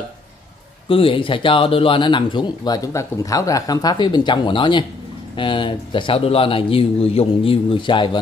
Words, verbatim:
Cương Nguyễn sẽ cho đôi loa nó nằm xuống và chúng ta cùng tháo ra khám phá phía bên trong của nó nhé. À, tại sao đôi loa này nhiều người dùng, nhiều người xài và